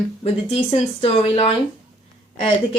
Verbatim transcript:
with a decent storyline. Uh, the